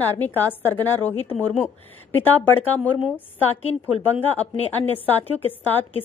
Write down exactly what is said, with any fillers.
army का सरगना रोहित मुर्मू, पिता बड़का मुर्मू, साकिन फुलबंगा अपने अन्य साथियों के साथ